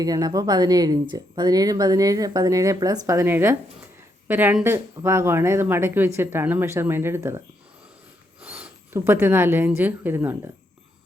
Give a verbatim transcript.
അപ്പോൾ പതിനേഴ് ഇഞ്ച് പതിനേഴും പതിനേഴ് പതിനേഴ് പ്ലസ് പതിനേഴ് ഇപ്പോൾ രണ്ട് ഭാഗമാണ് ഇത് മടക്കി വെച്ചിട്ടാണ് മെഷർമെൻ്റ് എടുത്തത്. മുപ്പത്തിനാല് ഇഞ്ച് വരുന്നുണ്ട്.